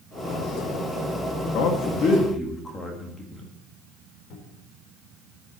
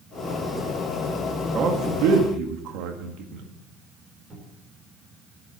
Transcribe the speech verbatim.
God forbid, he would cry indignant.